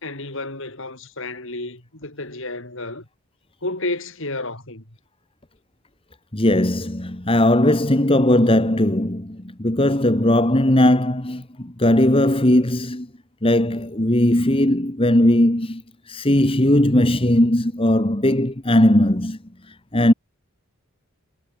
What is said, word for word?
and even becomes friendly with the giant girl who takes care of him. Yes, I always think about that too, because the Brobdingnac Godiva feels like we feel when we see huge machines or big animals. And